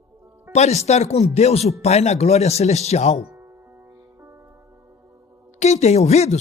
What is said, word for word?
para estar com Deus o Pai na glória celestial. Quem tem ouvidos,